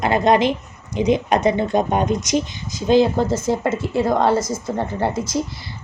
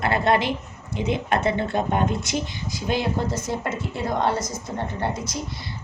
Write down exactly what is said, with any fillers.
అనగానే ఇది అదనుగా భావించి శివయ్య కొంతసేపటికి ఏదో ఆలోచిస్తున్నట్టు నటించి